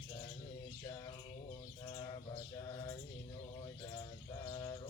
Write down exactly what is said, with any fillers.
สนิจังอุทาปจายโนจัตตารโอ